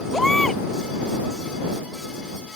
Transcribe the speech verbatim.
(no speech)